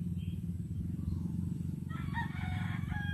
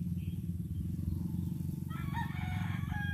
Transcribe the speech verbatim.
(no speech)